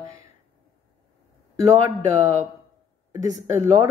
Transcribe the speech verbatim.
Lord, uh, this uh, Lord